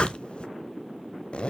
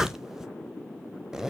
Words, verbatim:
(no speech)